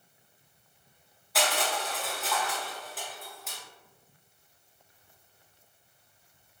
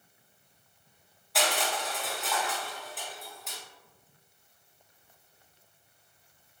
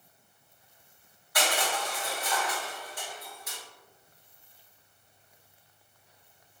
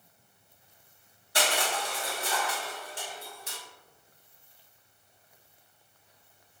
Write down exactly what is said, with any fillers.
(no speech)